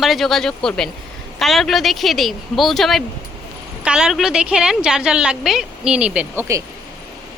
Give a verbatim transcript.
নাম্বারে যোগাযোগ করবেন। কালারগুলো দেখিয়ে দিই, বউ জামাই কালারগুলো দেখে নেন, যার যার লাগবে নিয়ে নেবেন। ওকে।